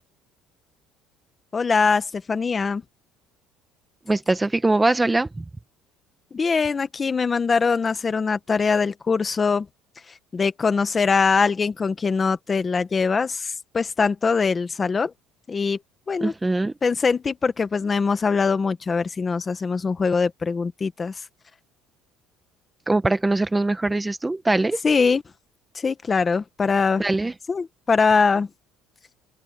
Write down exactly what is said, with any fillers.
Hola, Estefanía. ¿Cómo estás, Sofi? ¿Cómo vas? Hola. Bien, aquí me mandaron a hacer una tarea del curso de conocer a alguien con quien no te la llevas, pues tanto del salón. Y bueno, Ujú. pensé en ti porque pues no hemos hablado mucho, a ver si nos hacemos un juego de preguntitas. Como para conocernos mejor, dices tú. Dale, Sí, sí, claro, para, dale. sí, para